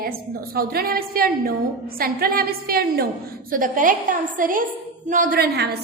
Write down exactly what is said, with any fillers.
Yes, no. Southern hemisphere, no. Central hemisphere, no. So the correct answer is northern hemisphere.